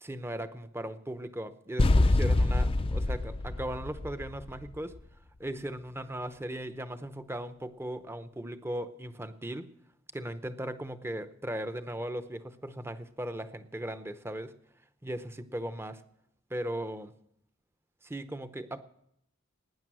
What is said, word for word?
sí no era como para un público. Y después hicieron una, o sea, acabaron Los Padrinos Mágicos e hicieron una nueva serie ya más enfocada un poco a un público infantil, que no intentara como que traer de nuevo a los viejos personajes para la gente grande, ¿sabes? Y esa sí pegó más. Pero sí, como que a-